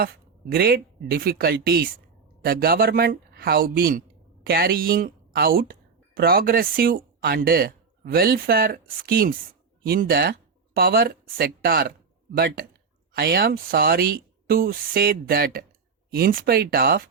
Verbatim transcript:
of great difficulties, the government have been carrying out progressive and welfare schemes in the power sector. But I am sorry to say that in spite of